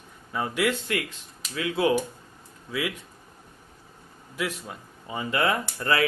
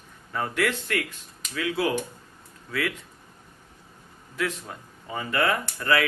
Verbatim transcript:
Now this six will go with this one on the right